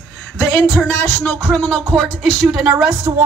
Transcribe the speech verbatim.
The International Criminal Court issued an arrest warrant